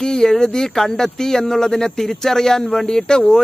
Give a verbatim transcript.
നോക്കി എഴുതി കണ്ടെത്തി എന്നുള്ളതിനെ തിരിച്ചറിയാൻ വേണ്ടിയിട്ട്